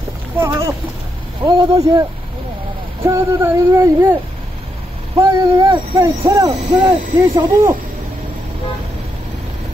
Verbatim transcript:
放好，好好多谢。车子在人员里面，发言人员在车辆前来提小步。